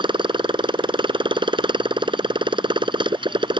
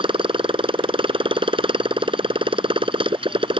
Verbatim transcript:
(no speech)